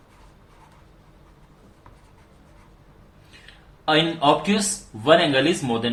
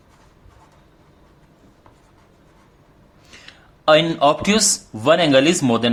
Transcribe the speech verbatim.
In obtuse, one angle is more than